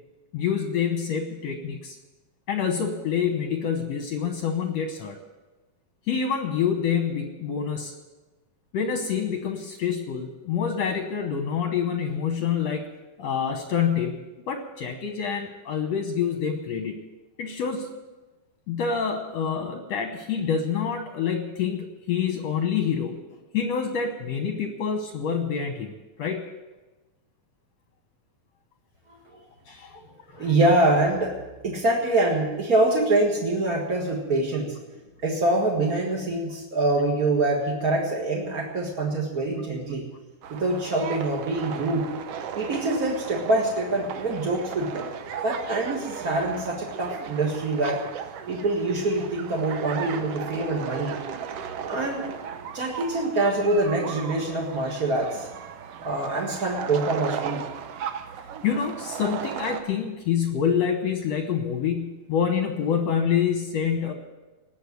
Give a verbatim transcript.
gives them safe techniques and also play medical bills even someone gets hurt. He even give them big bonus when a scene becomes stressful. Most directors do not even emotional like uh, stunt team, but Jackie Chan always gives them credit. It shows the uh, that he does not like think he is only hero. He knows that many people's work behind him, right? Yeah, and exactly, and he also trains new actors with patience. I saw a behind the scenes uh, video where he corrects a young actor's punches very gently, without shouting or being rude. He teaches them step by step and even jokes with them. That kindness is rare in such a tough industry where people usually think about only about the fame and money. And Jackie Chan cares about the next generation of martial arts uh, and stunt performers too. You know, something I think his whole life is like a movie. Born in a poor family, sent